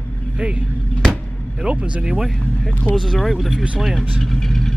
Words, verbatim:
Hey, it opens anyway. It closes all right with a few slams.